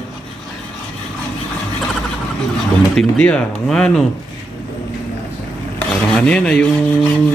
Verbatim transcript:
Bumatindi ah. Ang ano. Parang ano yan ah, yung